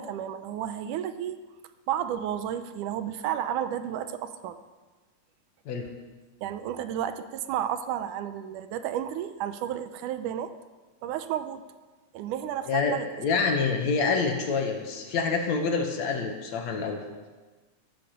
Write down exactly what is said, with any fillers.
تماما، هو هيلغي بعض الوظائف لينا. هو بالفعل عمل ده دلوقتي اصلا. حلو. يعني انت دلوقتي بتسمع اصلا عن الداتا انتري، عن شغل ادخال البيانات، ما بقاش موجود. المهنه نفسها يعني, يعني هي قلت شويه، بس في حاجات موجوده بس قلت بصراحه عن الاول.